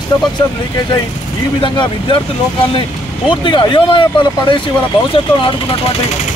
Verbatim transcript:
ఉష్ణపక్షం leakage అయ్యి ఈ విధంగా విద్యార్థి లోకాన్ని పూర్తిగా అయోమయ పడేసి వాళ్ళ భవిష్యత్తును ఆడుకున్నటువంటి